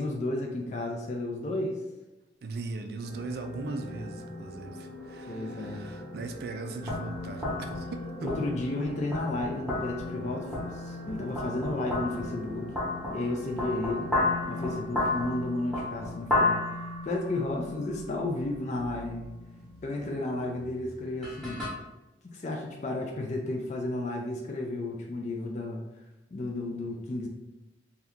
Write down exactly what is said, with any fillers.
Os dois aqui em casa, você lê os dois? Li, li os dois algumas vezes, inclusive. Pois é. Na esperança de voltar. Outro dia eu entrei na live do Beto Privaldo Fosse. Ele tava fazendo live no Facebook. E aí eu segui ele no Facebook e mandou uma notificação. Patrick Rothfuss está ao vivo na live. Eu entrei na live dele e escrevi assim: o que, que você acha de parar de perder tempo fazendo live e escrever o último livro do, do, do, do King